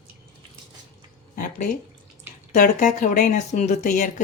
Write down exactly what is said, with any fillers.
આપણે તડકા ખવડાવીને સૂંદો તૈયાર કરી